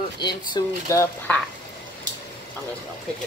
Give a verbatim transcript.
into the pot. I'm just gonna pick it